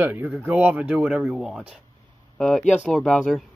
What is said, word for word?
You could go off and do whatever you want. Uh, yes, Lord Bowser.